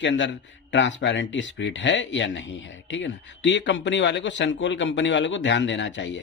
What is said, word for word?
के अंदर transparent spirit है या नहीं है, ठीक है ना। तो ये कंपनी वाले को, सनकोल कंपनी वाले को ध्यान देना चाहिए